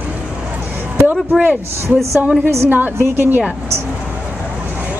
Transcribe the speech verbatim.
Build a bridge with someone who's not vegan yet.